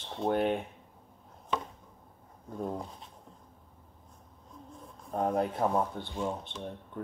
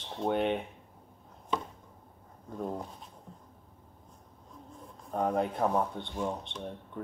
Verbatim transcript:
square little, uh, they come up as well. So